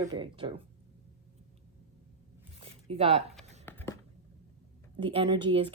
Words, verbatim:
breakthrough. You got the energy is